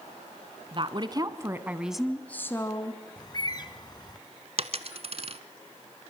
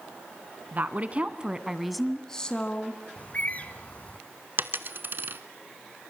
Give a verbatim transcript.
That would account for it, I reasoned, so...